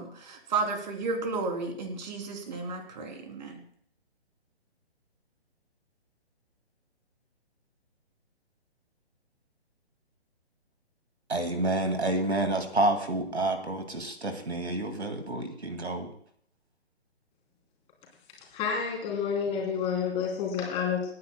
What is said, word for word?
Father, for your glory, in Jesus' name I pray, amen. Amen, amen. That's powerful. Uh, Brother Stephanie, are you available? You can go. Hi, good morning, everyone. Blessings and honor